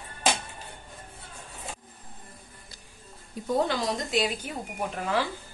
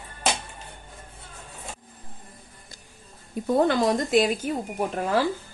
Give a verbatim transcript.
இப்போ நம்ம வந்து தேவைக்கு உப்பு போட்டுறலாம்.